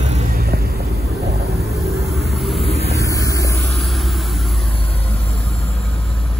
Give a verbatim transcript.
(no speech)